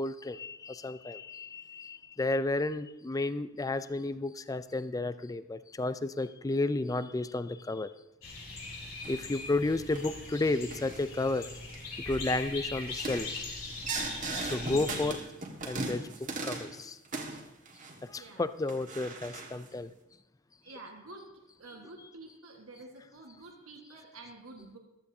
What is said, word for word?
Coltrane or some kind. There weren't main as many books as then there are today, but choices were clearly not based on the cover. If you produced a book today with such a cover, it would languish on the shelf. So go forth and judge book covers. That's what the author has come tell. Yeah, good uh, good people. There is a quote: good people and good books.